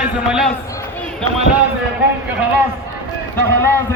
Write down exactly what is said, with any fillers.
ملاذ ده ملاذ يا بنك خلاص ده خلاص.